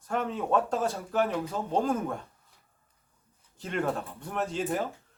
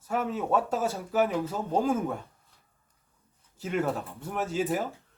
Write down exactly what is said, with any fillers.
사람이 왔다가 잠깐 여기서 머무는 거야. 길을 가다가. 무슨 말인지 이해돼요?